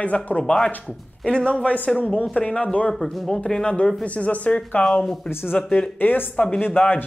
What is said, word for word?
mais acrobático, ele não vai ser um bom treinador, porque um bom treinador precisa ser calmo, precisa ter estabilidade.